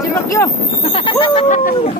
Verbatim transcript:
Si Pacquiao.